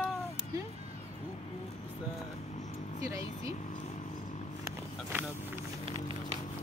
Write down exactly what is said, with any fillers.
Hmm? Huku kusa si rahisi. Hakuna